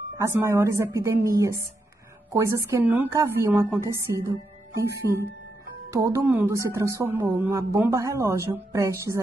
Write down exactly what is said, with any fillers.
as maiores epidemias, coisas que nunca haviam acontecido. Enfim, todo mundo se transformou numa bomba relógio prestes a